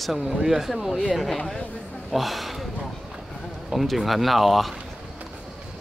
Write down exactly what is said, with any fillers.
圣母院，圣母院嘿，哇，风景很好啊。